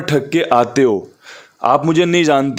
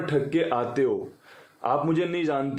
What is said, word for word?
ठग के आते हो, आप मुझे नहीं जानते।